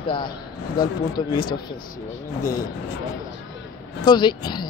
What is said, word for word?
da, dal punto di vista offensivo, quindi così.